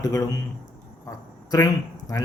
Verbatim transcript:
പാട്ടുകളും അത്രയും